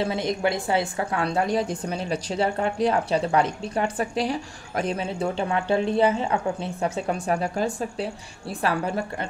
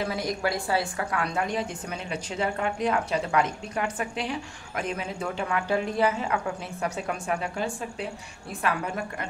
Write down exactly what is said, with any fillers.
मैंने एक बड़े साइज़ का कांदा लिया जिसे मैंने लच्छेदार काट लिया, आप चाहे तो बारीक भी काट सकते हैं। और ये मैंने दो टमाटर लिया है, आप अपने हिसाब से कम ज़्यादा कर सकते हैं। ये सांभर में